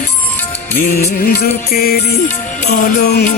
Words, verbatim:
নিন্দুকেরি কলঙ্ক